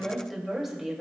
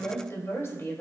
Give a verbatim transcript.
immense diversity of